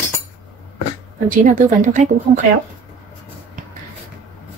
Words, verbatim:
thậm chí là tư vấn cho khách cũng không khéo.